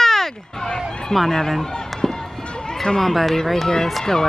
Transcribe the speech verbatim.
Come on, Evan. Come on, buddy, right here. Let's go.